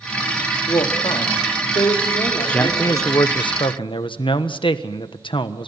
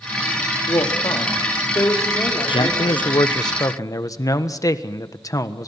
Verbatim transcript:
Huh. So, you know, that The does make emptiness of the words were spoken, there was no mistaking that the tone was